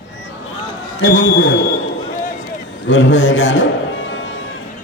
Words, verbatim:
এবং গোল হয়ে গেল।